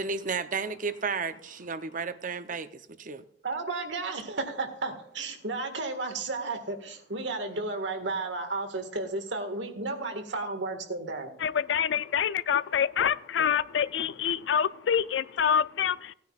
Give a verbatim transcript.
Denise, now if Dana get fired, she gonna be right up there in Vegas with you. Oh my God! No, I came outside. We got a door right by our office because it's so we nobody phone works in there. Hey, with Dana, Dana gonna say I called the E E O C and told them